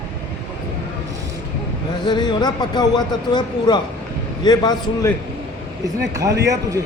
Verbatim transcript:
वैसे नहीं होना, पका हुआ तत्व है पूरा। ये बात सुन ले, इसने खा लिया तुझे।